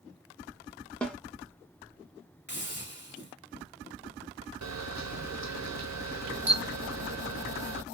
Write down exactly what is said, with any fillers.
(no speech)